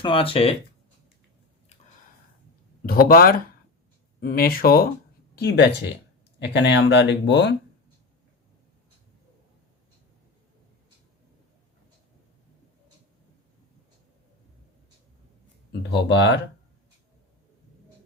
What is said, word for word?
প্রশ্ন আছে ধোবার মেশো কি বেচে, এখানে আমরা লিখব ধোবার